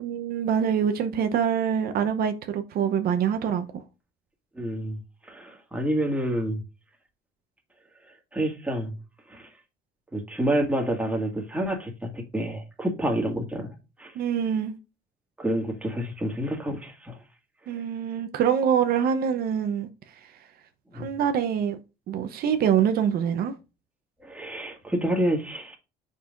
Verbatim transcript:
음, 맞아요. 요즘 배달 아르바이트로 부업을 많이 하더라고. 음, 아니면은 사실상 그 주말마다 나가는 그 상하 제차 택배, 쿠팡 이런 거 있잖아. 음, 그런 것도 사실 좀 생각하고 있어. 음, 그런 거를 하면은 한 음. 달에 뭐 수입이 어느 정도 되나? 그래도 하루에 한